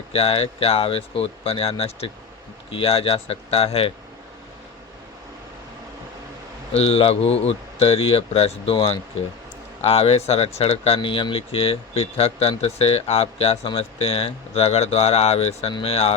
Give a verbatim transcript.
क्या है, क्या आवेश को उत्पन्न या नष्ट किया जा सकता है। लघु उत्तरीय प्रश्न दो अंक के। आवेश संरक्षण का नियम लिखिए। पृथक तंत्र से आप क्या समझते हैं। रगड़ द्वारा आवेशन में